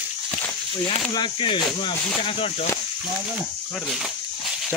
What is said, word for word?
यहाँ के भाग के वहाँ बुका कर दो कर दो